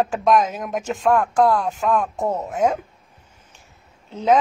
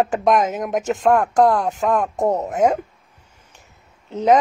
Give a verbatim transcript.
tebal, jangan baca fa, qa, fa, qa, ya. La